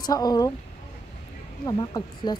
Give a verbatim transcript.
اورو والله ما قلت لا